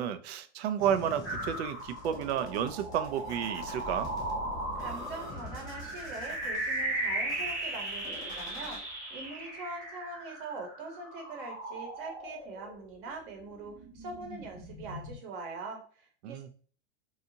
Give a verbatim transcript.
참고할 만한 구체적인 기법이나 연습 방법이 있을까? 감정 변화나 신뢰, 배신을 자연스럽게 만들고 싶다면 인물이 처한 상황에서 어떤 선택을 할지 짧게 대화문이나 메모로 써보는 연습이 아주 좋아요. 음.